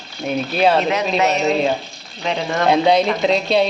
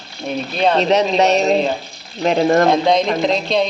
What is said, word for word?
എനിക്ക് എന്തായാലും ഇത്രയൊക്കെ ആയി